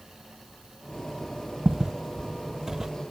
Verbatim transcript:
(no speech)